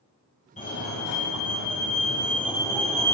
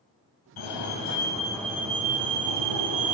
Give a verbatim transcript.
(no speech)